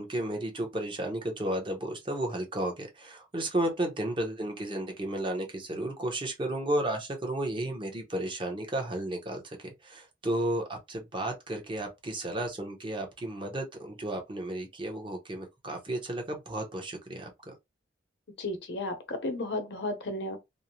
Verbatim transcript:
कि मेरी जो परेशानी का जो आधा बोझ था वो हल्का हो गया है और इसको मैं अपने दिन-प्रतिदिन की ज़िंदगी में लाने की ज़रूर कोशिश करूँगा और आशा करूँगा यही मेरी परेशानी का हल निकाल सके। तो आपसे बात करके, आपकी सलाह सुन के, आपकी मदद जो आपने मेरी की है वो होके मेरे को काफ़ी अच्छा लगा। बहुत-बहुत शुक्रिया आपका। जी, जी, आपका भी बहुत-बहुत धन्यवाद।